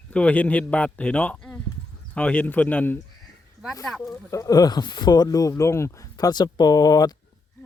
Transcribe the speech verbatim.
ก็ว่าเห็นเห็ดบัตรเห็นเนาะเอาเห็นเพิ่นนั่นบัตรดับเออโพสต์รูปลงพาสปอร์ต